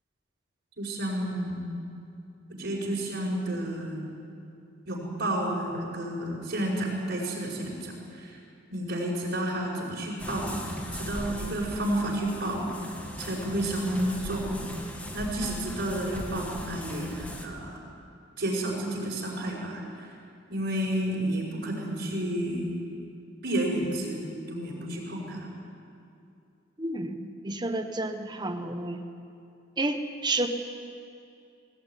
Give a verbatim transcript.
就像我觉得就像那个拥抱那个仙人掌带刺的仙人掌，你应该知道它要怎么去抱，知道一个方法去抱，才不会伤那么重。那即使知道了要抱，那也呃减少自己的伤害吧，因为你也不可能去避而远之，永远不去碰它。嗯，你说的真好诶。诶，说